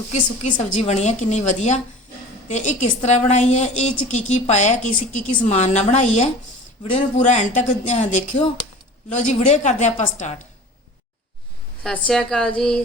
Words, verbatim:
ਸੁੱਕੀ ਸੁੱਕੀ ਸਬਜ਼ੀ ਬਣੀ ਹੈ ਕਿੰਨੀ ਵਧੀਆ। ਤੇ ਇਹ ਕਿਸ ਤਰ੍ਹਾਂ ਬਣਾਈ ਹੈ, ਇਹ ਚ ਕੀ ਕੀ ਪਾਇਆ, ਕੀ ਕੀ ਕੀ ਸਮਾਨ ਨਾਲ ਬਣਾਈ ਹੈ, ਵੀਡੀਓ ਨੂੰ ਪੂਰਾ ਐਂਡ ਤੱਕ ਦੇਖਿਓ। ਲੋ ਜੀ ਵੀਡੀਓ ਕਰਦੇ ਆਪਾਂ ਸਟਾਰਟ। ਸਤਿ ਸ਼੍ਰੀ ਅਕਾਲ ਜੀ,